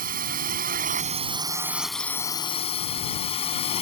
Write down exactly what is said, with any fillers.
(no speech)